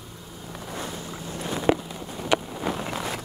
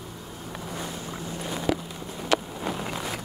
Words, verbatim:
(no speech)